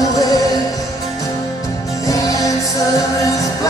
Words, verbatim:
Answer is